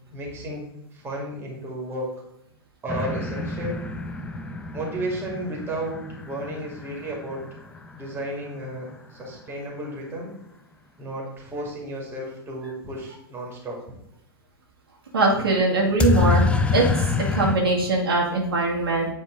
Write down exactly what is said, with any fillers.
mixing fun into work are essential. Motivation without burning is really about designing a sustainable rhythm, not forcing yourself to push non-stop. Well, couldn't agree more. It's a combination of environment